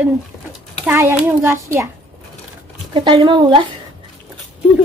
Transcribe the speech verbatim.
Sayang yung gas ya. Kita lima belas.